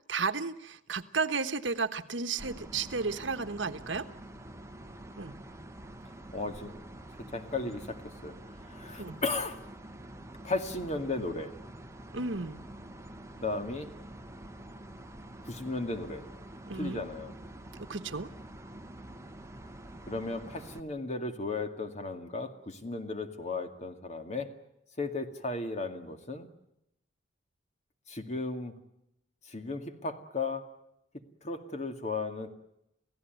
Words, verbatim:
다른 각각의 세대가 같은 세대, 시대를 살아가는 거 아닐까요? 음. 어, 지금 진짜 헷갈리기 시작했어요. 음. 팔십 년대 노래. 음. 그 다음이 구십 년대 노래. 틀리잖아요. 음. 그쵸. 그러면 팔십 년대를 좋아했던 사람과 구십 년대를 좋아했던 사람의 세대 차이라는 것은 지금 지금 힙합과 힙트로트를 좋아하는